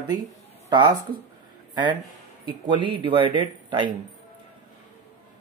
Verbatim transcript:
the tasks and equally divided time.